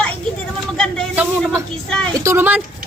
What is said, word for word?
Ay, hindi naman maganda yun. Ito naman. Ito naman.